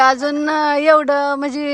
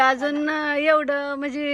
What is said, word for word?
अजून एवढं म्हणजे